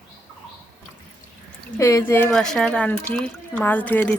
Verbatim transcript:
এই যে বাসার আন্টি মাছ ধুয়ে দিচ্ছে।